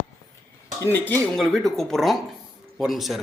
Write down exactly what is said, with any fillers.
இன்றைக்கி உங்களை வீட்டுக்கு கூப்பிட்றோம். ஒரு நிமிஷம்.